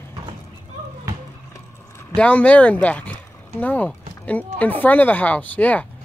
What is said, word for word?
Down there and back. No, in, in front of the house, yeah.